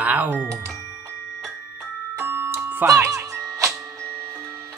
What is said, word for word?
Wow. Fight.